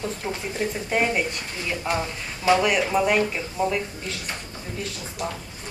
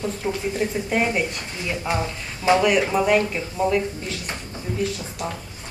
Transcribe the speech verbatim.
Конструкції тридцять дев'ять і а, мали, маленьких, малих більше, більше ста.